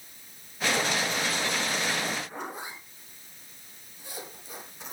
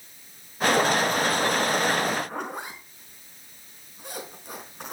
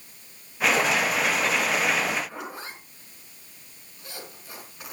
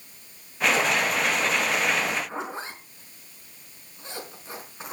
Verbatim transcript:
(no speech)